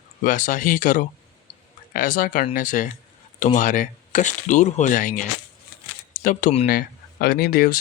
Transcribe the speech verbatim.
वैसा ही करो। ऐसा करने से तुम्हारे कष्ट दूर हो जाएंगे। तब तुमने अग्निदेव से